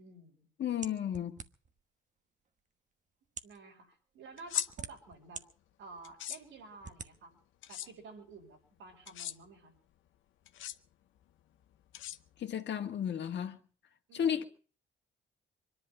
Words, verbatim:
อืมอืมได้ค่ะแล้วนอกจากเขาแบบเหมือนแบบเอ่อเล่นกีฬาอะไรอย่างเงี้ยค่ะแบบกิจกรรมอื่นๆแบบปาทำอะไรบ้างไหมคะกิจกรรมอื่นเหรอคะอืช่วงนี้ม